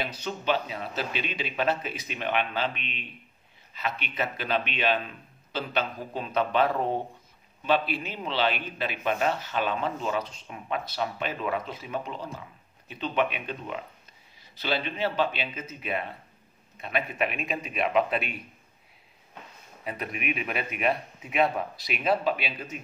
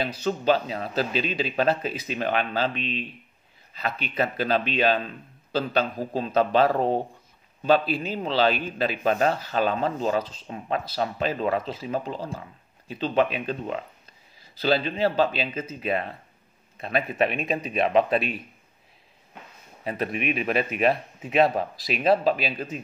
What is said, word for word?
yang subbabnya terdiri daripada keistimewaan Nabi, hakikat kenabian, tentang hukum tabarruk. Bab ini mulai daripada halaman dua ratus empat sampai dua ratus lima puluh enam. Itu bab yang kedua. Selanjutnya bab yang ketiga, karena kitab ini kan tiga bab tadi, yang terdiri daripada tiga, tiga bab. Sehingga bab yang ketiga